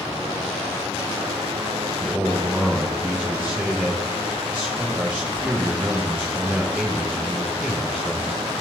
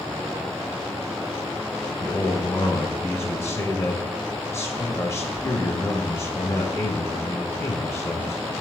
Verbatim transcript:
Oh my, these would say that despite our superior numbers, we're not able to maintain ourselves.